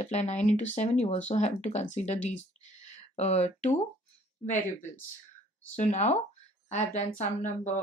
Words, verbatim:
apply nine into seven, you also have to consider these uh, two variables. So now I have done sum number